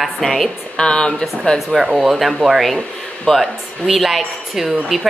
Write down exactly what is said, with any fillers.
last night, um, just because we're old and boring, but we like to be